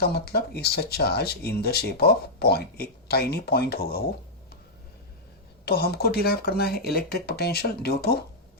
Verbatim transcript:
का मतलब it's a charge in the shape of point, एक टाइनी पॉइंट होगा वो। तो हमको डिराइव करना है इलेक्ट्रिक पोटेंशियल ड्यू टू